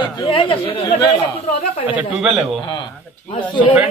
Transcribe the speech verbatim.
अच्छा ट्यूबवेल है वो।